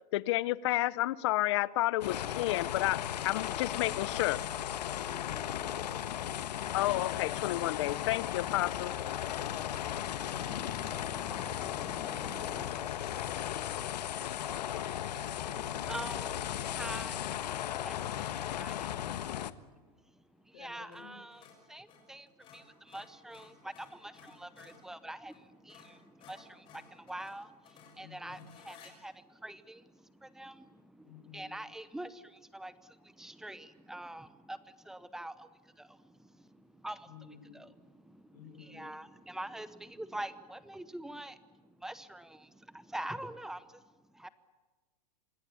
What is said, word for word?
The Daniel fast? I'm sorry, I thought it was ten, but I, I'm just making sure. Oh, okay, twenty-one days. Thank you, Apostle. Um, hi. Yeah, um, same thing for me with the mushrooms. Like, I'm a mushroom lover as well, but I hadn't eaten mushrooms like in a while. And then I had been having cravings for them. And I ate mushrooms for like two weeks straight, um, up until about a week ago. Almost a week ago. Yeah. And my husband, he was like, "What made you want mushrooms?" I said, "I don't know. I'm just